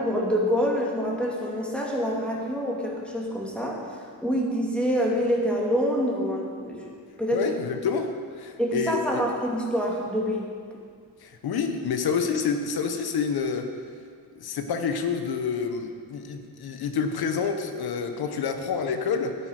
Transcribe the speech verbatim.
De Gaulle, je me rappelle son message à la radio ou quelque chose comme ça, où il disait euh, qu'il était à Londres, peut-être. Oui, exactement. Et que et, ça, ça marquait l'histoire de lui. Oui, mais ça aussi, c'est, ça aussi, c'est une, c'est pas quelque chose de, il, il, il te le présente euh, quand tu l'apprends à l'école.